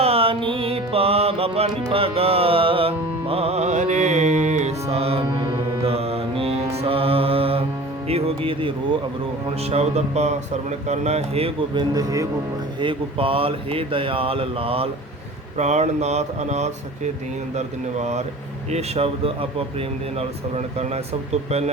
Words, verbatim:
నీ పా గప ని ప గ మా रे सा नु दा नी सा। ਇਹ ਹੋ ਗਈ ਇਹਦੀ ਰੋ ਅਵਰੋ। ਹੁਣ ਸ਼ਬਦ ਆਪਾਂ ਸਰਵਣ ਕਰਨਾ। ਹੇ ਗੋਬਿੰਦ, ਹੇ ਗੋਪ ਹੇ ਗੋਪਾਲ, ਹੇ ਦਇਆਲ ਲਾਲ, ਪ੍ਰਾਣਨਾਥ ਅਨਾਥ ਸਕੇ ਦੀਨ ਦਰਦ ਨਿਵਾਰ। ਇਹ ਸ਼ਬਦ ਆਪਾਂ ਪ੍ਰੇਮ ਦੇ ਨਾਲ ਸਰਵਣ ਕਰਨਾ। ਸਭ ਤੋਂ ਪਹਿਲਾਂ